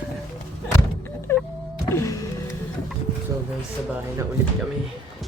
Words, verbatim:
So guys, sa bahay na ulit kami.